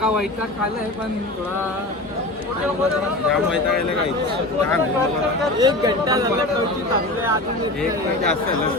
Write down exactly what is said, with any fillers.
वैताग आलाय पण थोडा वैताग आला काही एक घंटा झाला अजून एक जास्त